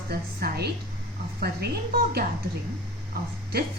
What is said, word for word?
The site of a rainbow gathering of different